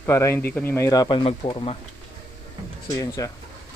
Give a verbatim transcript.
para hindi kami mahirapan magporma. So yan siya.